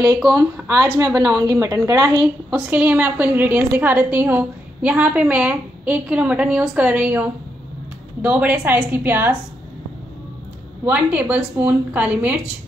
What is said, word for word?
वालेकुम। आज मैं बनाऊंगी मटन कढ़ाई। उसके लिए मैं आपको इंग्रेडिएंट्स दिखा देती हूँ। यहाँ पे मैं एक किलो मटन यूज़ कर रही हूँ, दो बड़े साइज़ की प्याज, वन टेबलस्पून काली मिर्च,